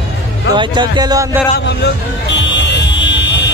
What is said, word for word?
तो भाई चल चलो अंदर आप हम लोग।